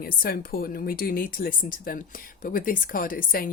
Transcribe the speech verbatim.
It's so important, and we do need to listen to them. But with this card, it's saying